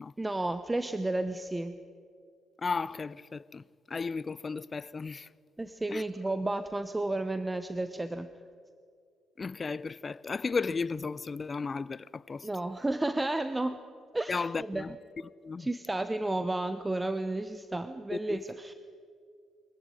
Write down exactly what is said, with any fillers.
No. No, Flash è della D C. Ah, ok, perfetto. Ah, io mi confondo spesso. Eh sì, quindi tipo Batman, Superman, eccetera, eccetera. Ok, perfetto. Ah, figurati che io pensavo fossero della Marvel, a posto. No, no. Andiamo bene. Vabbè, ci sta, sei nuova ancora, quindi ci sta, bellissimo.